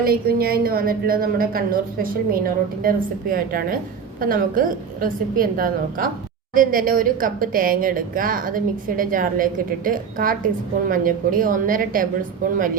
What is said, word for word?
ിലേക്ക് ഞാൻ ഇന്ന് വന്നിട്ടുള്ളത് നമ്മുടെ കണ്ണൂർ സ്പെഷ്യൽ മീനറോട്ടിൻ്റെ റെസിപ്പി ആയിട്ടാണ്. അപ്പം നമുക്ക് റെസിപ്പി എന്താണെന്ന് നോക്കാം. ആദ്യം തന്നെ ഒരു കപ്പ് തേങ്ങ എടുക്കുക. അത് മിക്സിയുടെ ജാറിലേക്ക് ഇട്ടിട്ട് കാൽ ടീസ്പൂൺ മഞ്ഞൾപ്പൊടി, ഒന്നര ടേബിൾ സ്പൂൺ മല്ലി